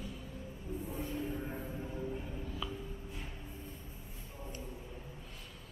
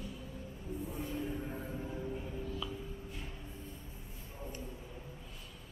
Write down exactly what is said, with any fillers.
(no speech)